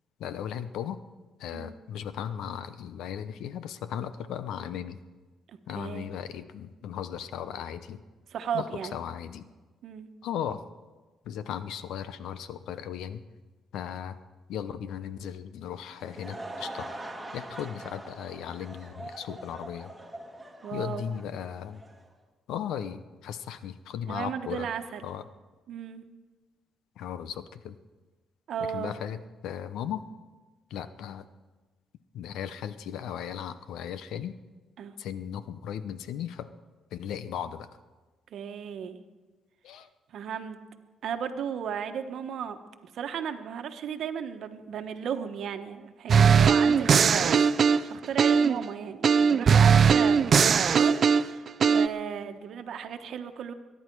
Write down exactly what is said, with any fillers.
لا، الأول عيلة بابا. آه مش بتعامل مع العيلة دي فيها، بس بتعامل أكتر بقى مع عمامي. أنا وعمامي اوكي. بقى إيه، بن- بنهزر سوا بقى عادي. صحاب نخرج سوا يعني. عادي. مم. اه، بالذات عمي الصغير عشان هو لسه صغير قوي يعني. ف يلا بينا ننزل نروح هنا قشطة. ياخدني ساعات بقى يعلمني أسوق بالعربية. واو. يوديني بقى. اه، يفسحني ياخدني معاه على عمامك دول الكورة عسل. اه. مم. اه، بالظبط كده. لكن بقى في اه. عيلة آه، ماما، لا بقى. عيال خالتي بقى وعيال ع- وعيال خالي اه. سنهم قريب من سني، فبنلاقي بعض بقى. اوكي. فهمت. انا برضو عيلة ماما بصراحة انا ما بعرفش ليه دايما ب- بميل لهم يعني بحس ان لو عندي اختيار هختار عيلة ماما يعني بنروح بقى كده في الفطار وتجيب لنا بقى حاجات حلوة كل